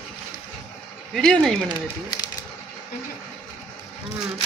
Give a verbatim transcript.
Video नहीं बना देती।